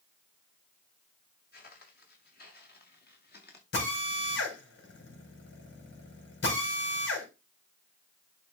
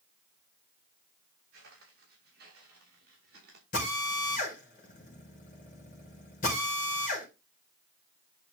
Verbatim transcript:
(no speech)